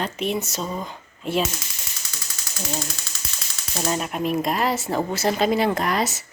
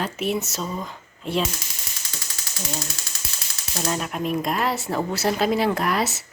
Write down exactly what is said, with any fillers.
natin. So, ayan. Ayan. Wala na kaming gas. Naubusan kami ng gas.